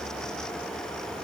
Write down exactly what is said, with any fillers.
(no speech)